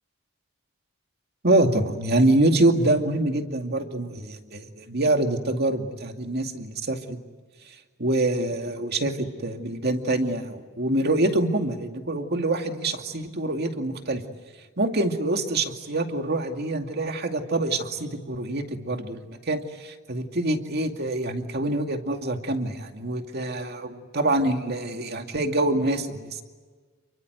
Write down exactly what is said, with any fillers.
اه طبعا، يعني يوتيوب ده مهم جدا برضو. آه، بيعرض التجارب بتاعت الناس اللي سافرت و- وشافت بلدان تانية، ومن رؤيتهم هم، لأن كل كل واحد ليه شخصيته ورؤيته المختلفة. ممكن في وسط الشخصيات والرؤى دي تلاقي حاجة تطابق شخصيتك ورؤيتك برضو للمكان، فتبتدي ت- ايه ت- يعني تكوني وجهة نظر كاملة يعني. وطبعا يعني تلاقي الجو المناسب.